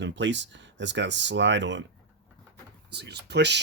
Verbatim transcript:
in place that's got a slide on. So you just push